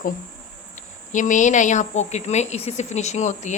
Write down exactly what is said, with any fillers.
ये मेन है यहाँ पॉकेट में, इसी से फिनिशिंग होती है।